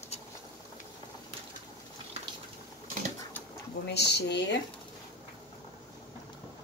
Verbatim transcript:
Vou mexer.